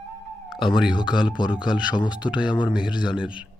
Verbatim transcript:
আমার ইহকাল পরকাল সমস্তটাই আমার মেহেরজানের।